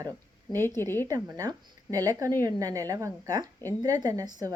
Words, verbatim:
నీ కిరీటమున నెలకొనియున్న నెలవంక ఇంద్రధనస్సు